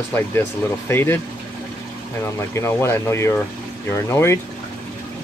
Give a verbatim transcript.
just like this, a little faded. And I'm like, you know what? I know you're you're annoyed.